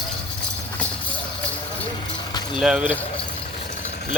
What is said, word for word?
ਲੈ ਵੀਰੇ